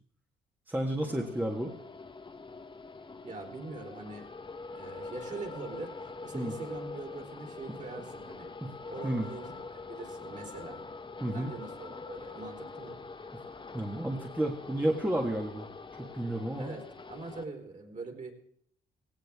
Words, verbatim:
Sence nasıl etkiler bu? Ya bilmiyorum hani e, ya şöyle yapılabilir. Mesela Hmm. Instagram biyografine şeyi koyarsın hani oranın Hmm. linkini koyabilirsin mesela. Hı hı. Bence nasıl olur böyle mantıklı mı? Yani mantıklı. Bunu yapıyorlar galiba. Çok bilmiyorum ama. Evet ama tabii böyle bir